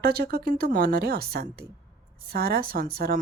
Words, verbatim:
ଅଟଯାକ କିନ୍ତୁ ମନରେ ଅଶାନ୍ତି। ସାରା ସଂସାର